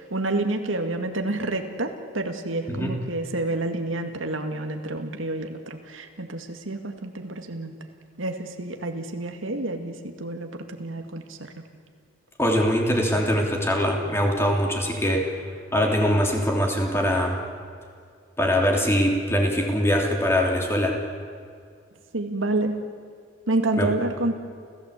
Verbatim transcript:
Una línea que obviamente no es recta, pero sí es como uh-huh. que se ve la línea entre la unión entre un río y el otro. Entonces sí es bastante impresionante. Ese sí, allí sí viajé y allí sí tuve la oportunidad de conocerlo. Oye, muy interesante nuestra charla, me ha gustado mucho, así que ahora tengo más información para, para ver si planifico un viaje para Venezuela. Sí, vale. Me encantó me... hablar con